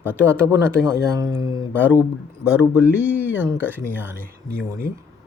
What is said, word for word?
Lepas tu ataupun nak tengok yang baru baru beli yang kat sini, ha ni, new ni.